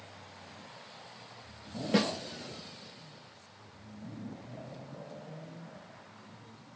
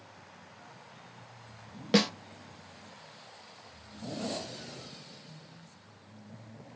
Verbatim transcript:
(no speech)